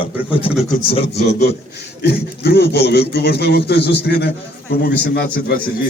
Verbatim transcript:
Приходьте на концерт заодно. І другу половинку, можливо, хтось зустріне, кому вісімнадцять двадцять вісім.